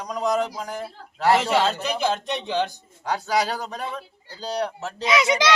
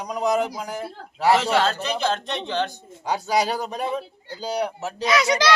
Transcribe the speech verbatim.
તમને વારો પણ રાજો હર્ષ હર્ષ હર્ષ હર્ષ રાજો તો બરાબર એટલે બર્થડે